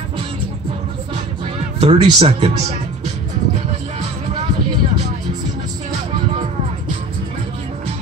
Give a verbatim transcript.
thirty seconds.